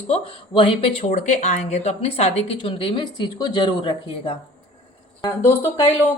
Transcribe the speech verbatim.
इसको वहीं पे छोड़ के आएंगे। तो अपनी शादी की चुनरी में इस चीज़ को ज़रूर रखिएगा। दोस्तों कई लोगों